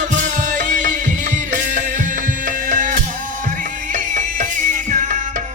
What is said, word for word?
(no speech)